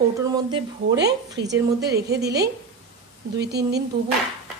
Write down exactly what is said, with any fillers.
কৌটোর মধ্যে ভরে ফ্রিজের মধ্যে রেখে দিলেই দুই তিন দিন তবু